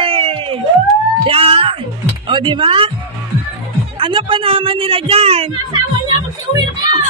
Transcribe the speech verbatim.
Yeah. O, di ba? Ano pa naman nila dyan? Asawa niya, magsiuwi na kayo!